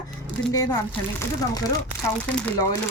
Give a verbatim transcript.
ഇതിൻ്റെന്ന് പറഞ്ഞിട്ടുണ്ടെങ്കിൽ ഇത് നമുക്കൊരു തൗസൻഡ് കിലോയിൽ